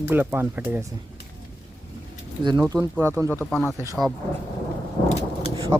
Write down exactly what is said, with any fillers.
সবগুলো পান ফেটে গেছে। যে নতুন পুরাতন যত পান আছে সব সব